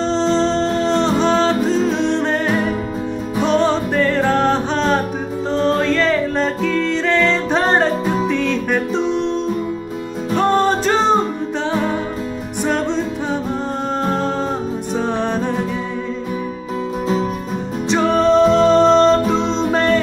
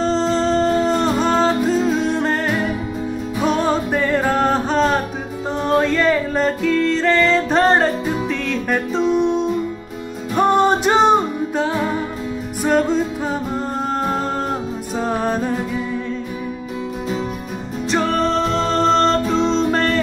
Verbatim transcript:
हाथ में हो तेरा हाथ तो ये लकीरें धड़कती है, तू हो जुदा सब थमा सा लगे।